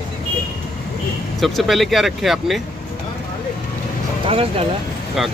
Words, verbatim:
सबसे पहले क्या रखे आपने? कागज डाला।